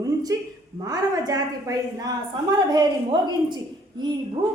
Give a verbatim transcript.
ఉంచి మానవ జాతిపై నా సమరభేరి మోగించి ఈ భూ